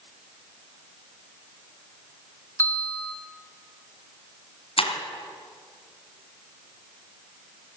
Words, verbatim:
(no speech)